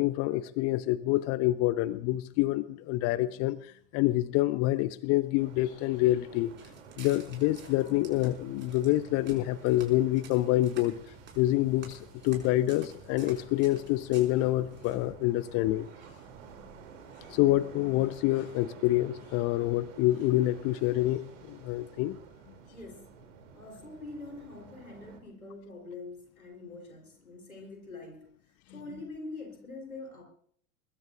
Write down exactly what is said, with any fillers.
from experiences. Both are important. Books give a direction and wisdom, while experience give depth and reality. The best learning, uh, the best learning happens when we combine both, using books to guide us and experience to strengthen our uh, understanding. So, what what's your experience, or what you would you like to share any uh, thing? Yes. Uh, so we learn how to handle people, problems, and emotions. I mean, same with life. So only when we experience them up